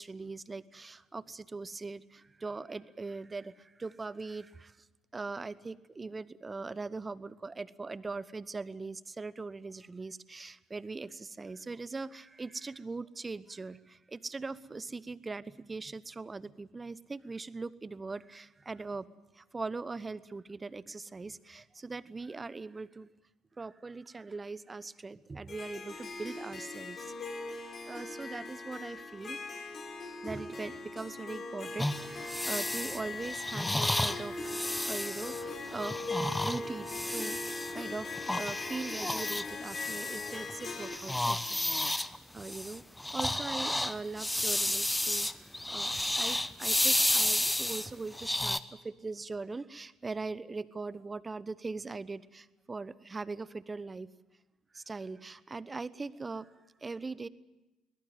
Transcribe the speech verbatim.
released like oxytocin, do, ed, uh, then dopamine. Uh, I think even uh, another hormone called ed- for endorphins are released, serotonin is released when we exercise. So it is a instant mood changer. Instead of seeking gratifications from other people, I think we should look inward and uh, follow a health routine and exercise so that we are able to properly channelize our strength and we are able to build ourselves. Uh, so that is what I feel, that it be- becomes very important uh, to always have this kind of uh, you know uh, routine to kind of uh, feel rejuvenated after an intensive workout session. Uh, you know also I uh, love journaling, so uh, i i think I'm also going to start a fitness journal where I record what are the things I did for having a fitter lifestyle. And I think uh, every day